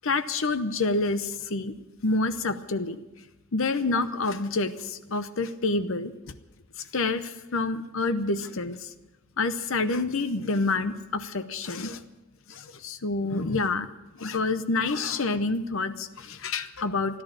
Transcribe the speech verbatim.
Cats show jealousy more subtly. They'll knock objects off the table, stare from a distance, or suddenly demand affection. So, yeah, it was nice sharing thoughts about